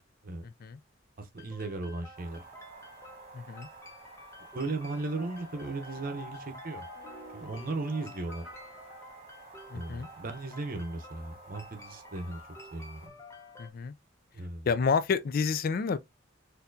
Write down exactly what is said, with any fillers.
Ee, Hı hı. Aslında illegal olan şeyler. Hı hı. Öyle mahalleler olunca tabii öyle diziler ilgi çekiyor. Çünkü onlar onu izliyorlar. Hı Ee, hı. Ben izlemiyorum mesela. Mafya dizisi de hani çok sevmiyorum. Hı hı. Ee, Ya, mafya dizisinin de